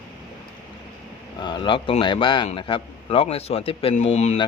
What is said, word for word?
ล็อกตรงไหนบ้างนะครับล็อกในส่วนที่เป็นมุมนะ